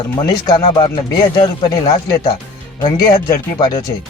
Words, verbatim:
મનીષ કાનાબારને બે હજાર રૂપિયાની લાંચ લેતા રંગે હાથ ઝડપી પાડ્યો છે।